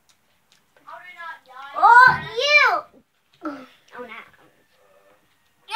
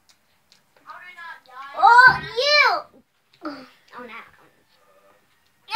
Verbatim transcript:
Oh, you! Oh, no.